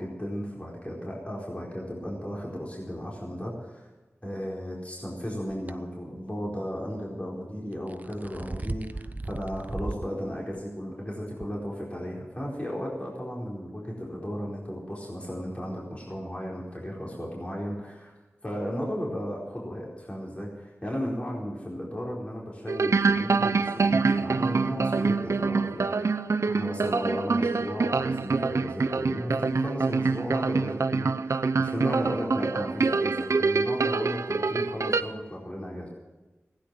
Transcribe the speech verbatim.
جدا، فبعد كده ترقى، فبعد كده تبقى انت واخد رصيد العشم ده آه تستنفذه مني على طول. بابا ده امجد بقى مديري او كذا بقى مديري، فانا خلاص بقى ده انا اجازتي كل اجازتي كلها اتوافقت عليها. ففي اوقات بقى طبعا من وجهه الاداره ان انت بتبص مثلا انت عندك مشروع معين محتاج يخلص في وقت معين، فالموضوع بيبقى خد وهات، فاهم ازاي؟ يعني انا من النوع اللي في الاداره ان انا بشيل